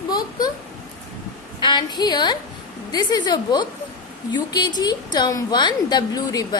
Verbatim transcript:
book, and here this is a book U K G Term one, The Blue Ribbon.